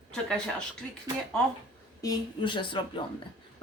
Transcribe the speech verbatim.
Czeka się aż kliknie, o i już jest robione.